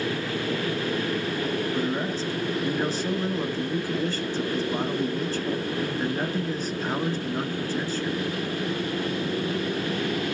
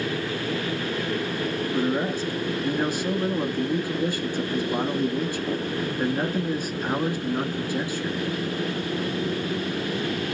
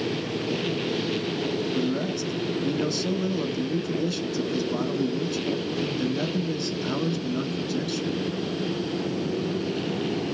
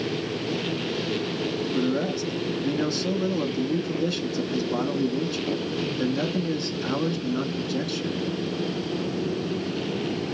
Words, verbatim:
For the rest, we know so little of the new conditions of his bodily nature that nothing is ours but not conjecture.